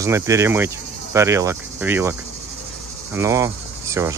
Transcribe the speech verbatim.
Нужно перемыть тарелок, вилок. Но все же.